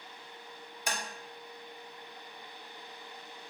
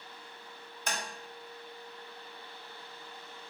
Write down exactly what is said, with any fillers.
(no speech)